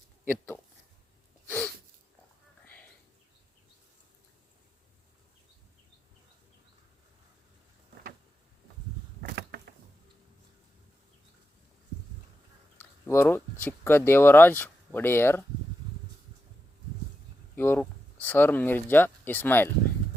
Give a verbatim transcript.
Ito. ಇವರು ಚಿಕ್ಕ ದೇವರಾಜ್ ಒಡೆಯರ್, ಇವರು ಸರ್ ಮಿರ್ಜಾ ಇಸ್ಮಾಯಿಲ್.